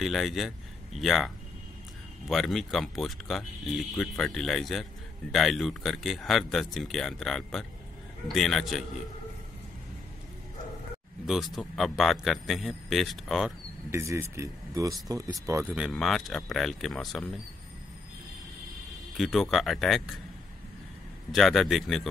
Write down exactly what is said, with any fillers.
Fertiliser या vermi compost का liquid fertiliser dilute करके हर दस दिन के अंतराल पर देना चाहिए। दोस्तों अब बात करते हैं पेस्ट और डिजीज़ की। दोस्तों इस पौधे में मार्च अप्रैल के मौसम में कीटों का अटैक ज़्यादा देखने को